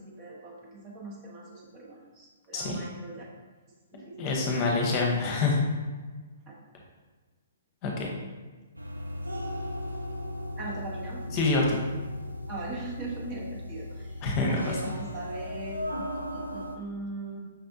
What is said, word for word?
hiperpop, porque saca unos temazos súper buenos. Pero Sí, Michael Jackson es difícil es una de. legión. Ok. Ah, me toca a mí, ¿no? Sí, sí, otro. Ah, vale, me he perdido. No Ok, pasa nada. vamos a ver. Mm, mm, mm, mm.